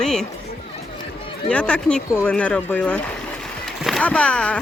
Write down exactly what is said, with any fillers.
Ні, я так ніколи не робила. Аба!